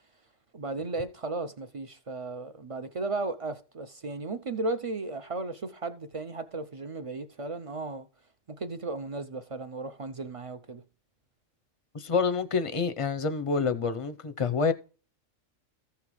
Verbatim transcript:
وبعدين لقيت خلاص مفيش، فبعد كده بقى وقفت. بس يعني ممكن دلوقتي احاول اشوف حد تاني حتى لو في جيم بعيد فعلا، اه ممكن دي تبقى مناسبة فعلا واروح وانزل معاه وكده. بص برضه ممكن ايه، يعني زي ما بقول لك برضه ممكن كهواية